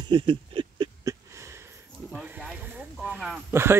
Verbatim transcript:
Mười dài có bốn con à.